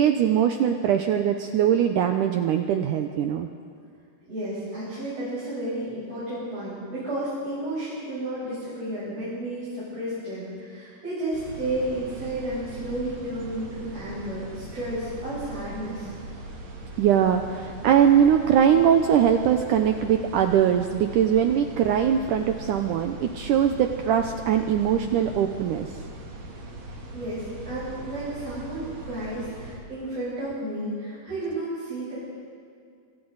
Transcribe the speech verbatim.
Creates emotional pressure that slowly damage mental health, you know. Yes, actually, that is a very important point because emotions do not disappear when we suppress them. They just stay inside and slowly turn into anger, stress, or sadness. Yeah, and you know, crying also help us connect with others because when we cry in front of someone, it shows the trust and emotional openness. Yes, and when someone cries in front of me, I do not see the